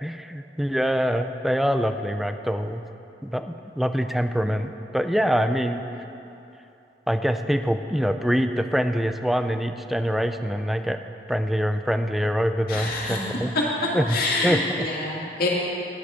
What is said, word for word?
Yeah, they are lovely ragdolls. That lovely temperament. But yeah, I mean, I guess people, you know, breed the friendliest one in each generation and they get friendlier and friendlier over the decades. Yeah. It